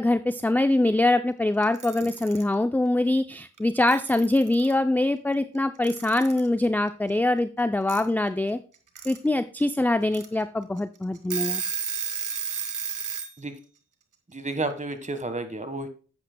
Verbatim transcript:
घर पे समय भी मिले और अपने परिवार को अगर मैं समझाऊँ तो वो मेरी विचार समझे भी और मेरे पर इतना परेशान मुझे ना करे और इतना दबाव ना दे। तो इतनी अच्छी सलाह देने के लिए आपका बहुत-बहुत धन्यवाद। देख जी देखिए, आपने भी अच्छे से साझा किया और वो